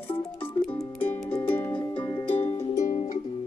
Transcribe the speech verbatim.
(no speech)